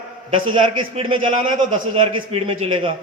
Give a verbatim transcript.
दस हजार की स्पीड में चलाना है तो दस हजार की स्पीड में चलेगा।